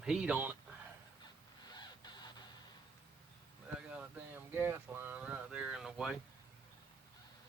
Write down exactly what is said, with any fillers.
heat on it. I got a damn gas line right there in the way.